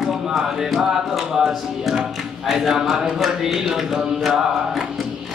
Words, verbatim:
তোমারে ভালোবাসিয়া আজ আমার ঘটিল জঞ্জাল।